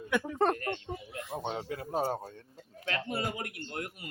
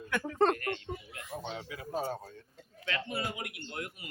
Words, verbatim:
เพราะข่อยเป็นน้ำเล่าแล้วข่อยแปดมื้อแล้วบ่ได้กินข้าวอยู่